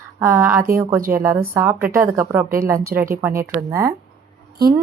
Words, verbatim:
அதையும் கொஞ்சம் எல்லோரும் சாப்பிட்டுட்டு அதுக்கப்புறம் அப்படியே லஞ்ச் ரெடி பண்ணிகிட்ருந்தேன். இன்